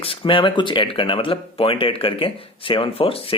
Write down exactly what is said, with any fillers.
में हमें कुछ ऐड करना है, मतलब पॉइंट ऐड करके सेवन फोर सिक्स